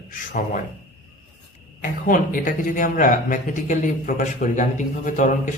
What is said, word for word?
সময়। এখন এটাকে যদি আমরা ম্যাথমেটিক্যালি প্রকাশ করি, গাণিতিকভাবে ত্বরণকে